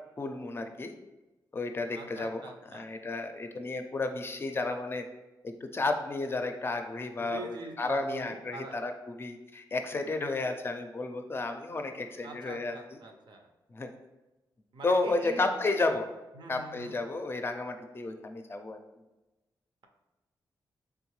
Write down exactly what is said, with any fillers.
Full moon আরকি। ওইটা দেখতে আচ্ছা, যাবো। আচ্ছা, আ আচ্ছা। এটা এটা নিয়ে পুরা বিশ্বেই যারা মানে একটু চাঁদ নিয়ে যারা একটু আগ্রহী বা জি, ওই জি, জি। তারা নিয়ে আগ্রহী হ্যাঁ। তারা খুবই এক্সাইটেড হয়ে আছে আমি বলব। তো আমিও অনেক এক্সাইটেড আচ্ছা, হয়ে আচ্ছা, আছি। আচ্ছা, আচ্ছা। তো মানে এই ওই যে এই যে কাপ্তাই যাবো। হুম, হুম, কাপ্তাই হুম। যাবো। ওই রাঙামাটিতেই ওইখানেই যাবো আরকি।